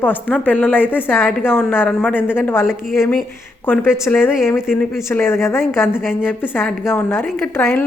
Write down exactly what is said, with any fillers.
వస్తున్నాం. పిల్లలు అయితే సాడ్గా ఉన్నారనమాట, ఎందుకంటే వాళ్ళకి ఏమీ కొనిపించలేదు, ఏమీ తినిపించలేదు కదా, ఇంకా అందుకని చెప్పి సాడ్గా ఉన్నారు. ఇంకా ట్రైన్లో